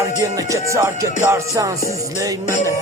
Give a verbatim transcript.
Yine keter ketersen sizleyim beni.